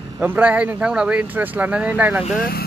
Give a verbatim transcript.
ओमफ्रायहाय नोंथांमोनाबो इन्ट्रेस्ट लानानै नायलांदो